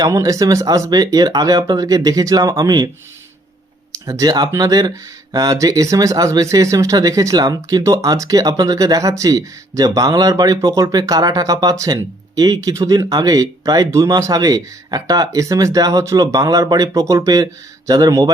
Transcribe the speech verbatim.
কেমন এসএমএস আসবে। এর আগে আপনাদেরকে দেখেছিলাম আমি যে আপনাদের যে এসএমএস আসবে সেই এসএমএসটা দেখেছিলাম, কিন্তু আজকে আপনাদেরকে দেখাচ্ছি যে বাংলার বাড়ি প্রকল্পে কারা টাকা পাচ্ছেন। এই কিছুদিন আগে প্রায় দুই মাস আগে একটা এসএমএস দেওয়া হচ্ছিল বাংলার বাড়ি প্রকল্পে যাদের মোবাইল